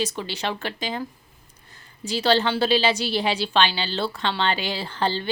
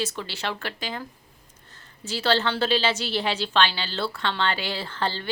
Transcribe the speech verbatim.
इसको dish out करते हैं जी। तो अल्हम्दुलिल्लाह जी ये है जी फाइनल लुक हमारे हलवे